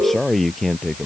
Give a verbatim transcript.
Sorry you can't take